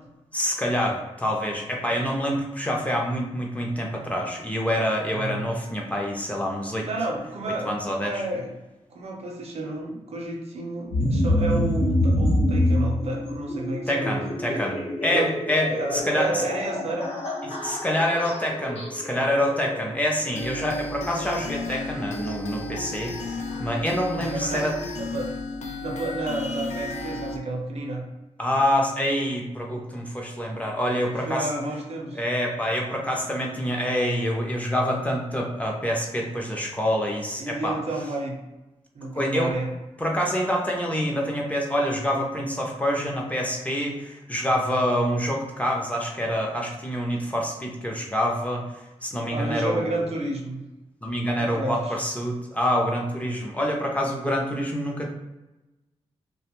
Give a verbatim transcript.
Se calhar, talvez. Epá, eu não me lembro porque já foi há muito, muito, muito tempo atrás. E eu era, eu era novo, tinha pá aí, sei lá, uns Não, oito não, como oito é, anos ou como dez. é, como é o PlayStation um, com o jeitinho, cha- é o, Ta- o Taken, ou Ta- não sei como é que se chama. Tekken, Tekken. É, é, se É, calhar, era esse, não era? e se calhar era o Tekken. Se calhar era o Tekken. É assim, eu já, eu por acaso já joguei Tekken na- no, no P C, mas eu não me lembro se era. Na, Play- na, Play- na, na P S P, sabes aquela pequenina? Ah, ei, por o que tu me foste lembrar. Olha, eu por acaso. Já, bons tempos. É, pá, eu por acaso também tinha. Ei, eu, eu jogava tanto a P S P depois da escola e isso. É E eu pá, também, no primário. eu por acaso ainda a tenho ali, ainda tenho a P S. Olha, eu jogava Prince of Persia na P S P, jogava um jogo de carros, acho que era. Acho que tinha o Need for Speed que eu jogava. Se não me engano Olha, era joga Gran o. Turismo, Se não me engano era o Hot Crash. Pursuit. Ah, o Gran Turismo. Olha, por acaso o Gran Turismo nunca.